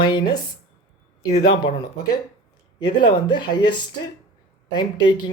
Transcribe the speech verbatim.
Minus இதுதான் பண்ணணும். Okay, இதில் வந்து ஹையஸ்ட்டு டைம் டேக்கிங்